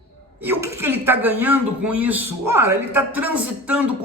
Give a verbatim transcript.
E o que, que ele está ganhando com isso? Ora, ele está transitando com